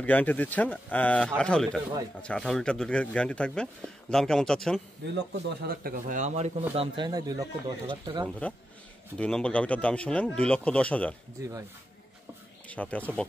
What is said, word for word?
Guarantee দিচ্ছেন আঠারো litre. আচ্ছা, আঠারো লিটার দুধের গ্যারান্টি থাকবে। দাম কেমন চাচ্ছেন? দুই লক্ষ দশ হাজার টাকা ভাই, আমারই কোনো দাম চাই না, দুই লক্ষ দশ হাজার টাকা। বন্ধুরা দুই নম্বর গাভিটার দাম শুনলেন, দুই লক্ষ দশ হাজার। জি ভাই, সাথে আছে